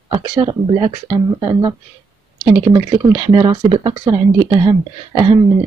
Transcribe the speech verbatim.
اكثر. بالعكس أنا يعني كما قلت لكم نحمي راسي بالاكثر عندي اهم اهم من